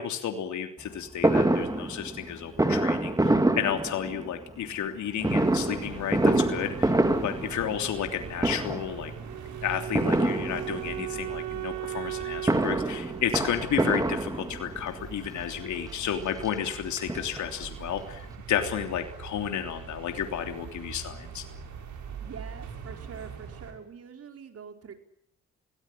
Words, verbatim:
will still believe to this day that there's no such thing as overtraining. And I'll tell you, like, if you're eating and sleeping right, that's good. But if you're also like a natural like athlete, like you, you're not doing anything like no performance enhancement drugs, it's going to be very difficult to recover even as you age. So my point is, for the sake of stress as well, definitely like hone in on that. Like your body will give you signs. Yes, for sure, for sure. We usually go through